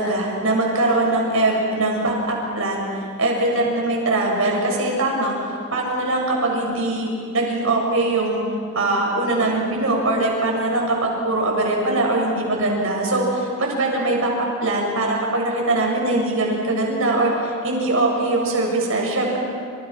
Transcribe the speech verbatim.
na magkaroon ng, ng backup plan every time na may travel. Kasi tama, paano na lang kapag hindi naging okay yung uh, una namin pinook, or like paano na lang kapag puro abere pala or hindi maganda. So, much better may backup plan para kapag nakita namin na hindi kaganda or hindi okay yung services, syempre